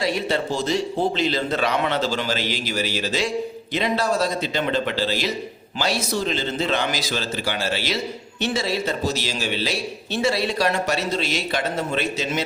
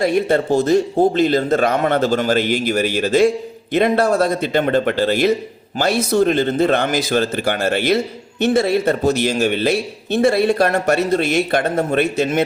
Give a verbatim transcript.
ரயில் தற்போது ஹூப்ளியிலிருந்து ராமநாதபுரம் வரை இயங்கி வருகிறது. இரண்டாவதாக திட்டமிடப்பட்ட ரயில் மைசூரிலிருந்து ராமேஸ்வரத்திற்கான ரயில். இந்த ரயில் தற்போது இயங்கவில்லை. இந்த ரயிலுக்கான பரிந்துரையை கடந்த முறை தென்மேற்கு